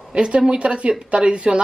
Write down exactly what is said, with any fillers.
Este es muy tradicional